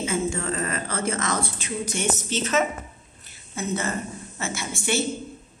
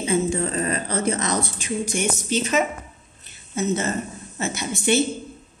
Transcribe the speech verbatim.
and uh, audio out to this speaker, and uh, uh, Type C.